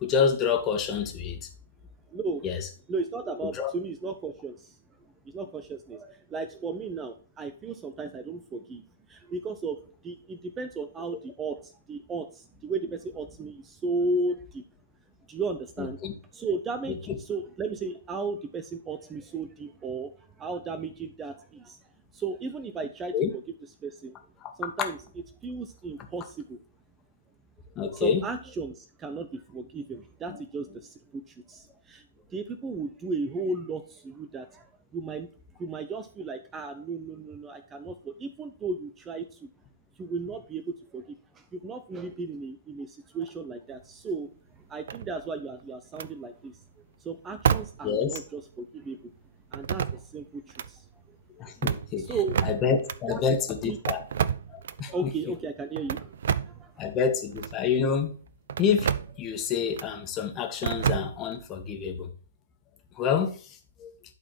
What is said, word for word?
We just draw caution to it. No, Yes. no, it's not We about, draw. to me, it's not conscious. It's not consciousness. Like for me now, I feel sometimes I don't forgive because of the. It depends on how the hurt, the hurt, the way the person hurts me is so deep. Do you understand? Okay. So damaging. Okay. So let me say how the person hurts me so deep, or how damaging that is. So even if I try to Okay. forgive this person, sometimes it feels impossible. Some Okay. actions cannot be forgiven. That is just the simple truth. The people will do a whole lot to you that you might you might just feel like, ah, no, no, no, no, I cannot forgive. Even though you try to, you will not be able to forgive. You've not really been in a in a situation like that. So I think that's why you are you are sounding like this. Some actions are not Yes. just forgivable, and that's the simple truth. Okay. So I bet. I that bet is to differ. okay, okay, I can hear you. I bet to differ. You know, if you say um some actions are unforgivable, well,